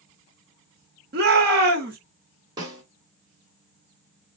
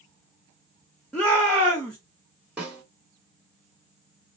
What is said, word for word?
Lose!